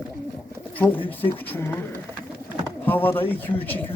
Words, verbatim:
çok yüksek uçumu. Havada iki üç iki